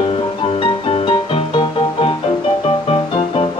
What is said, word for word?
(no speech)